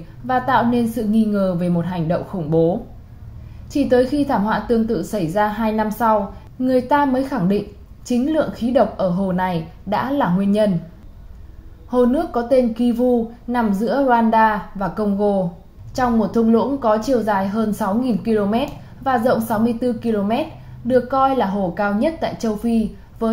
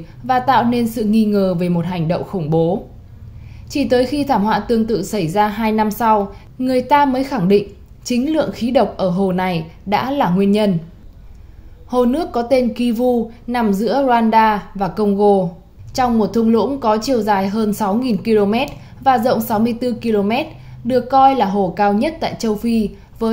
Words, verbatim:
và tạo nên sự nghi ngờ về một hành động khủng bố. Chỉ tới khi thảm họa tương tự xảy ra hai năm sau, người ta mới khẳng định chính lượng khí độc ở hồ này đã là nguyên nhân. Hồ nước có tên Kivu nằm giữa Rwanda và Congo, trong một thung lũng có chiều dài hơn sáu nghìn ki lô mét và rộng sáu mươi tư ki lô mét, được coi là hồ cao nhất tại châu Phi